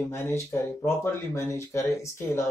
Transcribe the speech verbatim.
Manage करे, properly manage करे। इसके अलावा